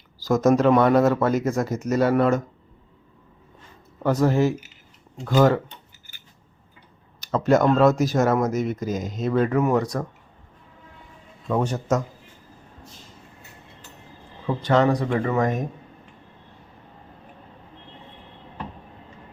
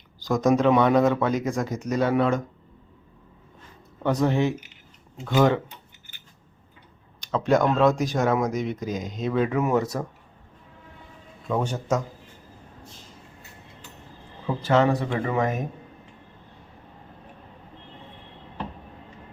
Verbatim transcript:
स्वतंत्र महानगरपालिकेचा घेतलेला नळ असं हे घर आपल्या अमरावती शहरामध्ये विक्री आहे. हे बेडरूमवरचं बघू शकता, खूप छान असं बेडरूम आहे.